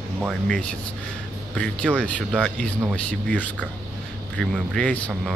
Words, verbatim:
май месяц. Прилетела я сюда из Новосибирска прямым рейсом.